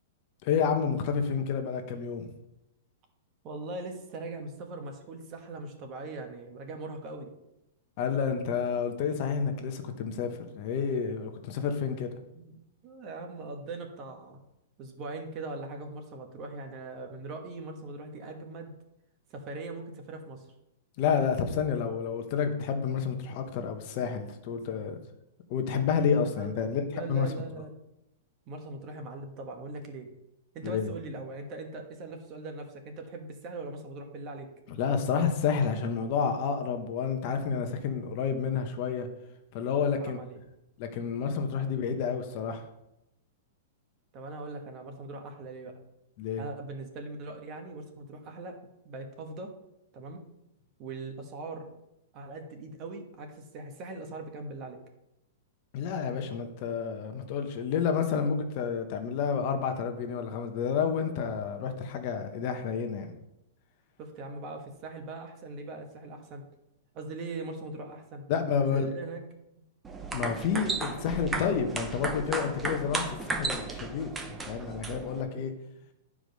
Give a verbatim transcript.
ايه يا عم مختفي فين كده بقالك كام يوم؟ والله لسه راجع من السفر مسحول سحلة مش طبيعية، يعني راجع مرهق قوي. قال لي انت قلت لي صحيح انك لسه كنت مسافر، ايه كنت مسافر فين كده؟ آه يا عم قضينا بتاع أسبوعين كده ولا حاجة في مرسى مطروح. يعني من رأيي مرسى مطروح دي أجمد سفرية ممكن تسافرها في مصر. لا لا، طب ثانية، لو لو قلت لك بتحب مرسى مطروح اكتر او الساحل تقول ت- وتحبها ليه اصلا؟ انت لا ليه لا بتحب لا مرسى لا مطروح؟ لا مرسى مطروح يا معلم، طبعا أقول لك ليه. أنت بس قول ليه؟ لي الأول، أنت أنت اسأل نفس السؤال ده لنفسك، أنت بتحب الساحل ولا مرسى مطروح بالله عليك؟ لا الصراحة الساحل عشان الموضوع اقرب، وانت عارف ان انا ساكن قريب منها شوية، فاللي هو حرام لكن عليك. لكن مرسى مطروح دي بعيدة قوي الصراحة. طب أنا هقول لك أنا مرسى مطروح أحلى ليه بقى. انا ليه؟ بالنسبه لي من رايي يعني مرسى مطروح احلى، بقت افضل تمام. والاسعار على قد الايد قوي، عكس الساحل. الساحل الاسعار بكام بالله عليك؟ لا يا باشا، ما ت... ما تقولش الليلة مثلا ممكن ت- تعمل لها اربعة آلاف جنيه ولا خمس، ده لو انت رحت الحاجة ايديها حنينة يعني. شفت يا عم بقى، في الساحل بقى احسن ليه بقى؟ الساحل احسن، قصدي ليه مرسى مطروح احسن؟ لا عشان ما الليله هناك. ما في الساحل الطيب، ما انت برضه كده، انت كده ظلمت الساحل الشرير، فاهم انا جاي بقول لك ايه؟